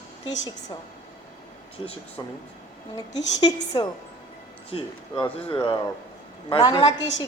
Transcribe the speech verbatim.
কি শিখছো? কি শিখছো মানে কি শিখছো? কি বাংলা কি শিখ